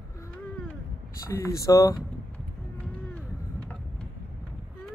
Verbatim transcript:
취소.